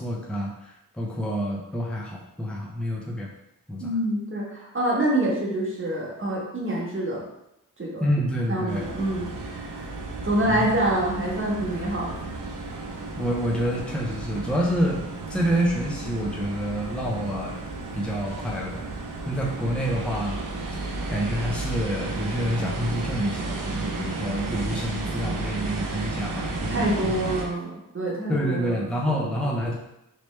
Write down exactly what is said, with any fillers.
work 啊，包括都还好，都还好，没有特别复杂。嗯，对。呃，那你也是就是，呃，一年制的这个嗯，对对对。项目，嗯。总的来讲还算挺美好的。我我觉得确实是，主要是这边学习我觉得让我比较快乐。你在国内的话，感觉还是有些人讲话不是很清楚，比如说对一些资料给你分享啊，太多了，对，太多了。对对对，然后然后来